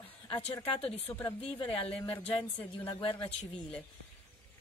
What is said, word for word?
ha cercato di sopravvivere alle emergenze di una guerra civile,